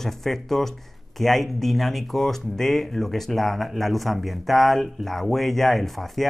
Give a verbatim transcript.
efectos que hay dinámicos de lo que es la, la luz ambiental, la huella, el facial.